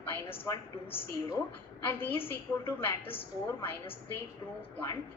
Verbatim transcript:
minus one, two, zero, and V is equal to matrix four, minus three, two, one.